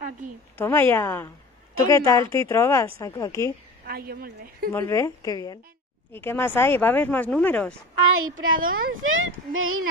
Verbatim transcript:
Aquí. Toma ya. ¿Tú qué tal? ¿Te trobas aquí? Ah, yo molt bé. Molt bé, qué bien. ¿Y qué más hay? ¿Va a haver más números? Hay Prado once, Veïna